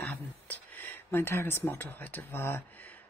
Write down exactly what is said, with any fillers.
Abend. Mein Tagesmotto heute war